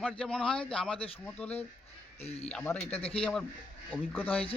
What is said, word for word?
আমার যেমন হয় যে আমাদের সমতলের এই আমার এটা দেখেই আমার অভিজ্ঞতা হয়েছে